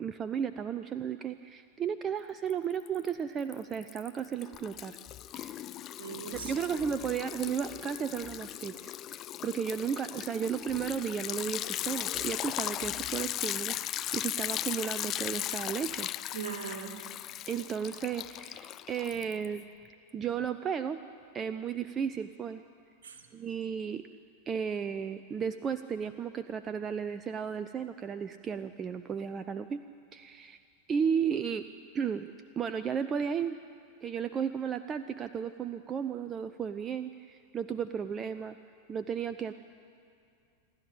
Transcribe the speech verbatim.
mi familia estaba luchando de que tiene que dejárselo, mira cómo te hace seno. O sea, estaba casi al explotar. Yo creo que se me podía, se me iba casi a hacer una mastitis. Porque yo nunca, o sea, yo los primeros días no le di ese seno. Y ya tú sabes que eso fue el estímulo y se estaba acumulando toda esa leche. Entonces, eh, yo lo pego, es muy difícil fue. Y eh, después tenía como que tratar de darle de ese lado del seno, que era el izquierdo, que yo no podía agarrarlo bien. Y, y bueno, ya después de ahí, que yo le cogí como la táctica, todo fue muy cómodo, todo fue bien, no tuve problemas, no tenía que